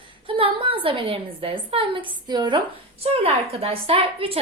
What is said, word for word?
Hemen malzemelerimizi de saymak istiyorum. Şöyle arkadaşlar, üç